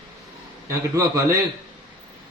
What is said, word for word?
Yang kedua balik